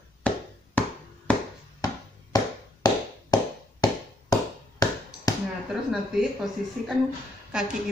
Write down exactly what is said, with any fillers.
Nah, terus nanti posisikan kaki